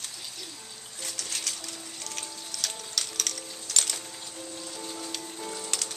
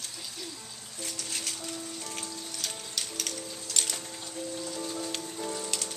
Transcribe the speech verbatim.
(no speech)